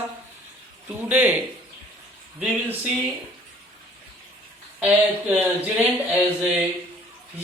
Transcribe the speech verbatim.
Today we will see at uh, gerund as a